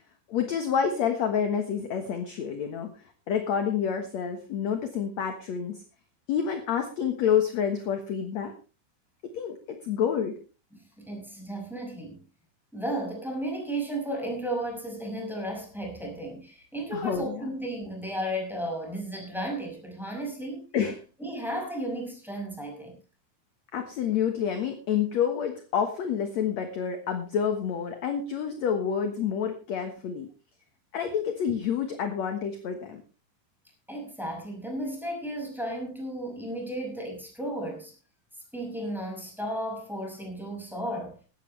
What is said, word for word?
Which is why self awareness is essential, you know, recording yourself, noticing patterns, even asking close friends for feedback. I think it's gold. It's definitely. Well, the communication for introverts is another aspect, I think. Introverts Oh, yeah. often think that they are at a disadvantage, but honestly, they have the unique strengths, I think. Absolutely. I mean, introverts often listen better, observe more, and choose the words more carefully. And I think it's a huge advantage for them. Exactly. The mistake is trying to imitate the extroverts, speaking non-stop, forcing jokes, or